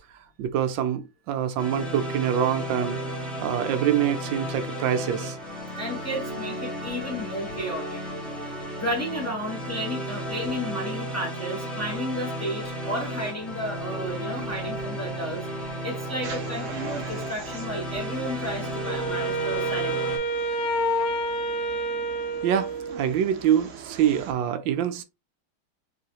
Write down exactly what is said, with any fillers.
because some uh, someone took in a wrong turn. Uh, every minute seems like a crisis. And kids make it even more chaotic. Running around, playing, uh, playing in muddy patches, climbing the stage, or hiding the uh, you know hiding from the adults. It's like a continuous distraction while everyone tries to ma- manage the ceremony. Yeah, I agree with you. See, uh, even